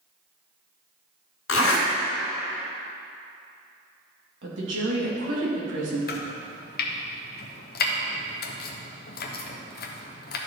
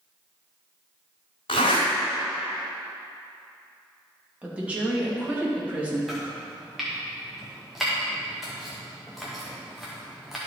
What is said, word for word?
But the jury acquitted the prisoner.